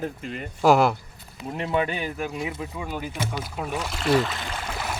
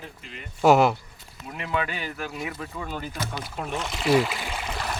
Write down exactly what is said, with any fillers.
ಇರ್ತೀವಿ. ಹಾಂ ಹಾಂ ಗುಂಡಿ ಮಾಡಿ ಈ ಥರ ನೀರು ಬಿಟ್ಬಿಟ್ಟು ನೋಡಿ ಈ ಥರ ಕಲ್ಸ್ಕೊಂಡು